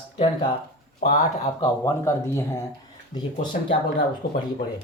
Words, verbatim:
Ten का part आपका one कर दिए हैं। देखिए क्वेश्चन क्या बोल रहा है उसको पढ़िए पढ़े।